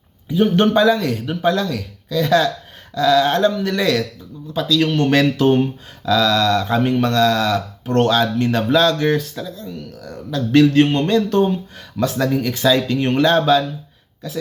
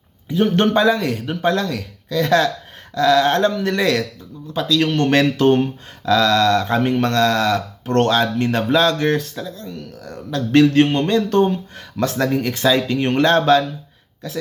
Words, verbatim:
Doon, doon pa lang eh, doon pa lang eh. Kaya uh, alam nila eh, pati yung momentum, uh, kaming mga pro-admin na vloggers, talagang uh, nag-build yung momentum, mas naging exciting yung laban.